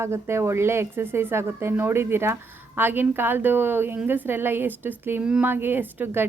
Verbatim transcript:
ಆಗುತ್ತೆ, ಒಳ್ಳೆ ಎಕ್ಸಸೈಸ್ ಆಗುತ್ತೆ. ನೋಡಿದ್ದೀರಾ ಆಗಿನ ಕಾಲದ ಹೆಂಗಸರೆಲ್ಲ ಎಷ್ಟು ಸ್ಲಿಮ್ಮಾಗಿ ಎಷ್ಟು ಗಟ್ಟಿ